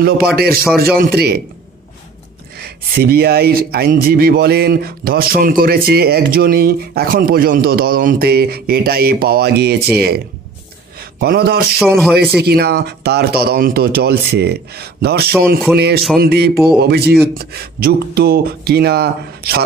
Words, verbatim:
লোপাটের ষড়যন্ত্রে। সিবিআইর আইনজীবী বলেন, ধর্ষণ করেছে একজনই, এখন পর্যন্ত তদন্তে এটাই পাওয়া গিয়েছে। গণধর্ষণ হয়েছে কিনা তার তদন্ত চলছে। ধর্ষণ খুনে সন্দীপ ও অভিজিৎ যুক্ত কিনা